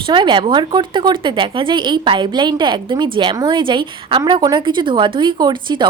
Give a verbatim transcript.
সময় ব্যবহার করতে করতে দেখা যায় এই পাইপ লাইনটা একদমই জ্যাম হয়ে যায়। আমরা কোনো কিছু ধোয়াধুয়ি করছি